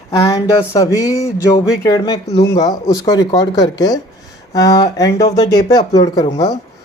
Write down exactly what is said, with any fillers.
And uh, सभी जो भी ट्रेड मैं लूँगा उसको रिकॉर्ड करके एंड ऑफ द डे पे अपलोड करूँगा।